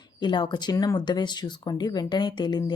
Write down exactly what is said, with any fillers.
ఇలా ఒక చిన్న ముద్ద వేసి చూసుకోండి, వెంటనే తేలింది